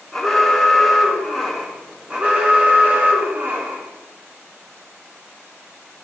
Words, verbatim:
(no speech)